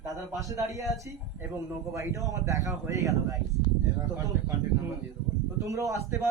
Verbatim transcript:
দাদার পাশে দাঁড়িয়ে আছি এবং নৌকো বাড়িটাও আমার দেখা হয়ে গেল গাইস। তো তোমরাও আসতে পারো।